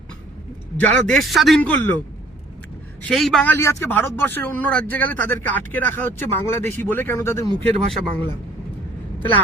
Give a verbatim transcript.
যারা দেশ স্বাধীন করলো সেই বাঙালি আজকে ভারতবর্ষের অন্য রাজ্যে গেলে তাদেরকে আটকে রাখা হচ্ছে বাংলাদেশি বলে, কেন তাদের মুখের ভাষা বাংলা।